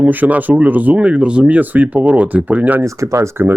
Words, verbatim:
Тому що наш руль розумний, він розуміє свої повороти в порівнянні з китайською.